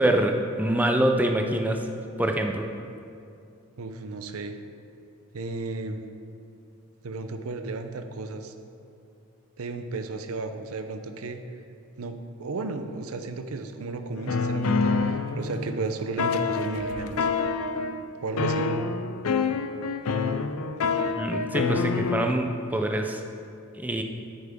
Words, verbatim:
súper malo te imaginas, por ejemplo? Uf, no sé. Eh, de pronto poder levantar cosas de un peso hacia abajo. O sea, de pronto que no. O bueno, o sea, siento que eso es como lo común, sinceramente. Pero o sea, que puedas solo levantar cosas muy livianas. O algo así. Mm, sí, pues sí, que fueran poderes y